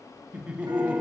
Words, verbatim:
(no speech)